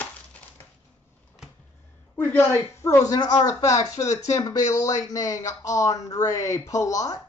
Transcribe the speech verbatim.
We've got a Frozen Artifacts for the Tampa Bay Lightning, Andre Palat.